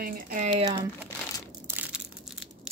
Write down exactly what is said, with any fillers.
A um,